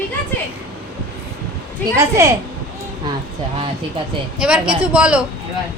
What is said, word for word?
ঠিক আছে ঠিক আছে আচ্ছা হ্যাঁ ঠিক আছে এবার কিছু বলো এবার